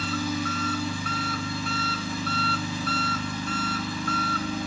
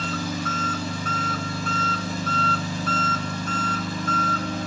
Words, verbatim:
(no speech)